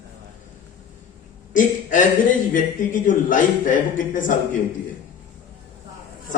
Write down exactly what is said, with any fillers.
एक एवरेज व्यक्ति की जो लाइफ है वो कितने साल की होती है?